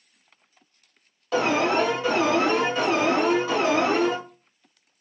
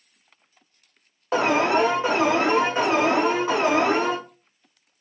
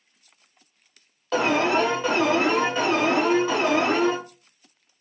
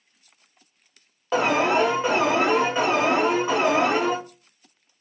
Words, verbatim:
(no speech)